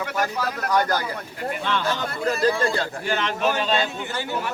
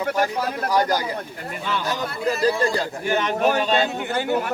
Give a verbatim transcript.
पानी का आज आ गया पूरा देख के जाता है।